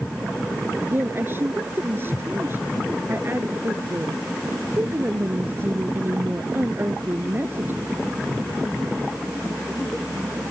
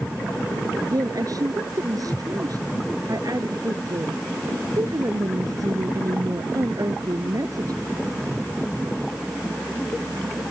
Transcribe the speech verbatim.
Then, as she looked at me strangely, I added hopefully, "Please don't let me see any more unearthly messages."